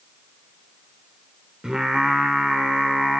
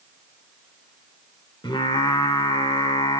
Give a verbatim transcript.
(no speech)